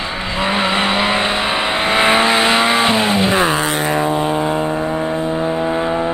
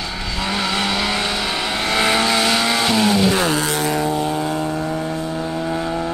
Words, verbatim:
(no speech)